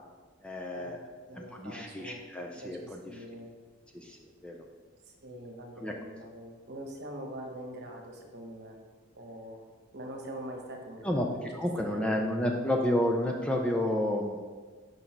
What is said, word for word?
È è un po' difficile, eh, sì, è un po' difficile. Sì, sì, è vero. Sì, vabbè, Ecco. non non siamo guarda in grado secondo me, ehm, ma non siamo mai stati in No, ma grado, perché cioè comunque non è siamo non è proprio non è proprio